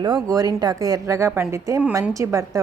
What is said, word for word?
గోరింటాకు ఎర్రగా పండితే మంచి భర్త